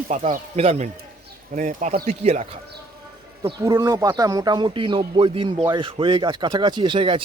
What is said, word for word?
পাতা মেজারমেন্ট, মানে পাতা টিকিয়ে রাখা। তো পুরনো পাতা মোটামুটি নব্বই দিন বয়স হয়ে গেছে, কাছাকাছি এসে গেছে।